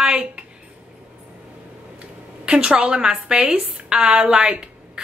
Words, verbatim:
like controlling my space. I like